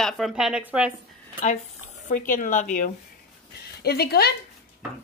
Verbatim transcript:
Got from Panda Express. I freaking love you. Is it good?